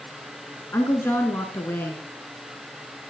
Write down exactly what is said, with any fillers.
Uncle John walked away.